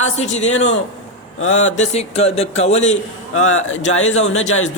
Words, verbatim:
تاسو چې دینو د څه د کولې جایز او نه جایز